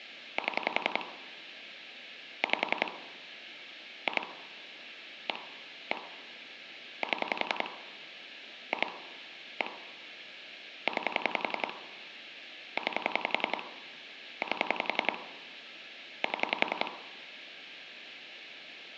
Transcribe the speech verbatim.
(no speech)